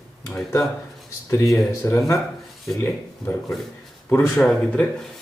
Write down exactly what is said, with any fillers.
ಆಯಿತಾ. ಸ್ತ್ರೀಯ ಹೆಸರನ್ನು ಇಲ್ಲಿ ಬರ್ಕೊಳ್ಳಿ. ಪುರುಷ ಆಗಿದ್ದರೆ